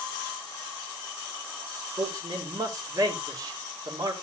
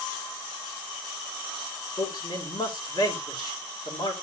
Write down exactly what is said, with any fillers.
Spokesman must vanquish the Mark